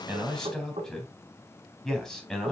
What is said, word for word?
And I stopped to, yes, and I